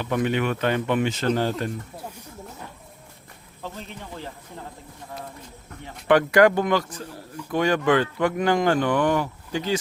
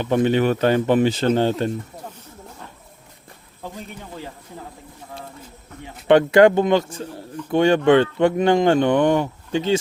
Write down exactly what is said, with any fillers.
Pamili ho tayong pamisyon natin. Pag may ganyan kuya, kasi nakatag naka, naka, Pagka bumaks... Kuya Bert, wag nang ano, tigis